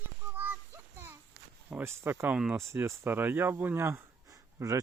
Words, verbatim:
Ось така в нас є стара яблуня. Вже